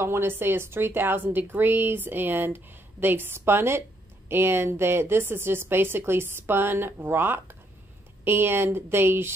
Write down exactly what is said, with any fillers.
I want to say it's three thousand degrees, and they've spun it, and they, this is just basically spun rock, and they